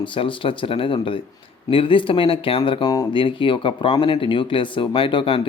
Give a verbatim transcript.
Cell structure అనేది ఉంటుంది. నిర్దిష్టమైన కేంద్రకం, దీనికి ఒక ప్రామినెంట్ న్యూక్లియస్, మైటోకాండ్రియా